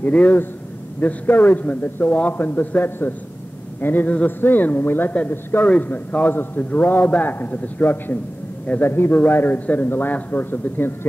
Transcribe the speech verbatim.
It is discouragement that so often besets us. And it is a sin when we let that discouragement cause us to draw back into destruction, as that Hebrew writer had said in the last verse of the tenth chapter.